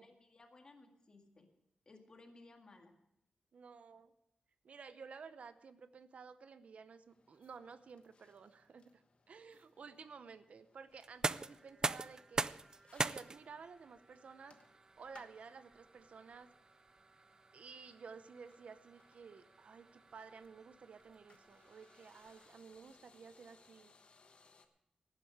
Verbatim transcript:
La envidia buena no existe, es pura envidia mala. No. Mira, yo la verdad siempre he pensado que la envidia no es... No, no siempre, perdón. Últimamente. Porque antes sí pensaba de que... O sea, yo admiraba a las demás personas o la vida de las otras personas. Y yo sí decía así de que... Ay, qué padre, a mí me gustaría tener eso. O de que, ay, a mí me gustaría ser así.